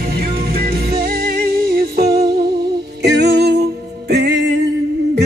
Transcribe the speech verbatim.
You've been faithful, you've been